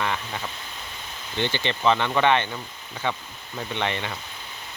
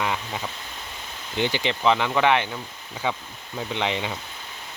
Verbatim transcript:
นะครับหรือจะเก็บก่อนนั้นก็ได้นะครับไม่เป็นไรนะครับ